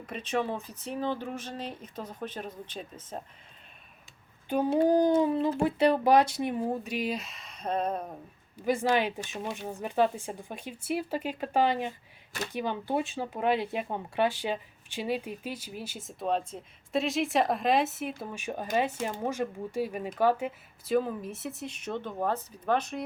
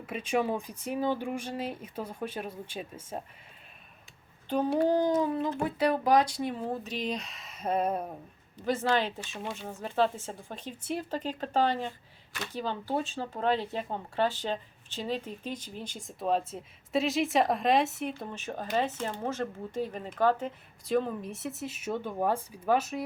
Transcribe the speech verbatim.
причому офіційно одружений, і хто захоче розлучитися. Тому, ну, будьте обачні, мудрі. Ви знаєте, що можна звертатися до фахівців в таких питаннях, які вам точно порадять, як вам краще вчинити і в тій чи в іншій ситуації. Стережіться агресії, тому що агресія може бути і виникати в цьому місяці щодо вас, від вашої